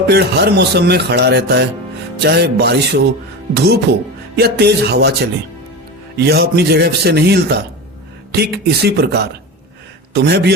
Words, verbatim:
पेड़ हर मौसम में खड़ा रहता है, चाहे बारिश हो, धूप हो या तेज हवा चले। यह अपनी जगह से नहीं हिलता। ठीक इसी प्रकार तुम्हें भी